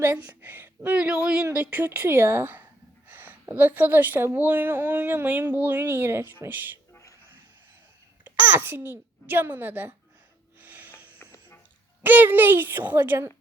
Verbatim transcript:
Ben böyle oyunda kötü ya. Arkadaşlar bu oyunu oynamayın, bu oyun iğrençmiş. Aa senin camına da. Devleyi sokacağım.